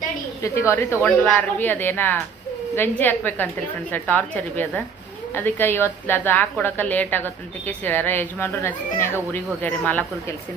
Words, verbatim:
ಜೊತೆಗೆ ಅವ್ರಿಗೆ ತೊಗೊಂಡ್ಲ ಅರ್ಬಿ ಅದೇನ ಗಂಜಿ ಹಾಕ್ಬೇಕಂತೀರಿ ಫ್ರೆಂಡ್ಸ್, ಟಾರ್ಚ್ ಅರ್ಬಿ ಅದ. ಅದಕ್ಕೆ ಇವತ್ತು ಅದು ಹಾಕ್ಕೊಡಕ್ಕೆ ಲೇಟ್ ಆಗುತ್ತಂತ ಕೇಸ್ ಹೇಳ್ಯಾರ. ಯಜಮಾನ್ರು ನಸಿಕಿನಾಗ ಊರಿಗೆ ಹೋಗ್ಯಾರಿ ಮಾಲಾಪುರ ಕೆಲ್ಸ